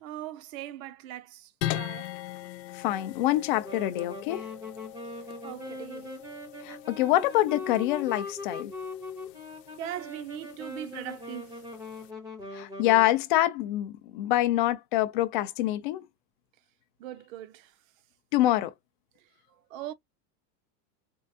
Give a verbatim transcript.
Oh, same, but let's try. Fine, one chapter a day, okay? Okay, deal. Okay, what about the career lifestyle? Yes, we need to be productive. Yeah, I'll start by not uh, procrastinating Good, good. tomorrow.